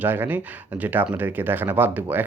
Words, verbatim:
জায়গা নেই, যেটা আপনাদেরকে দেখানো বাদ দেবো।